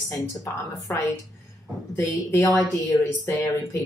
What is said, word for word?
centre, but I'm afraid the the idea is there in people.